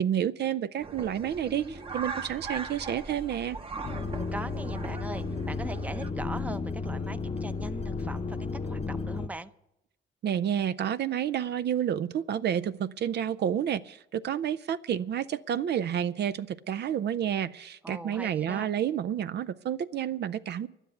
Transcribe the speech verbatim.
Tìm hiểu thêm về các loại máy này đi, thì mình cũng sẵn sàng chia sẻ thêm nè. Có nghe nha bạn ơi, bạn có thể giải thích rõ hơn về các loại máy kiểm tra nhanh thực phẩm và cái cách hoạt động được không bạn? Nè nha, có cái máy đo dư lượng thuốc bảo vệ thực vật trên rau củ nè, rồi có máy phát hiện hóa chất cấm hay là hàng the trong thịt cá luôn đó nha. Các Ồ, máy hay này vậy đó đó. lấy mẫu nhỏ rồi phân tích nhanh bằng cái cảm